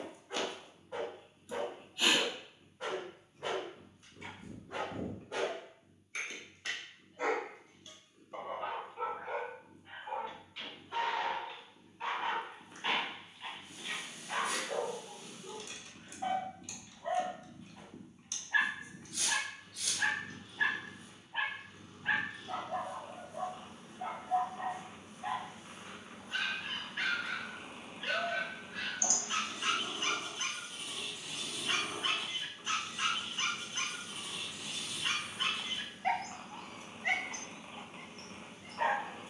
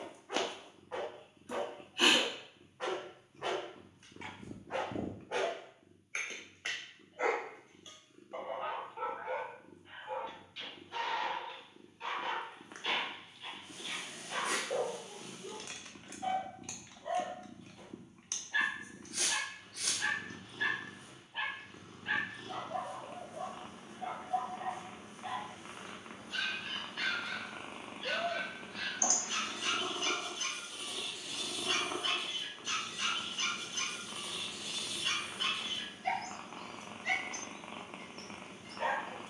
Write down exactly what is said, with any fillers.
Yeah.